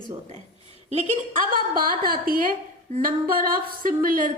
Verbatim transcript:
होता है। लेकिन अब अब बात आती है नंबर ऑफ सिमिलर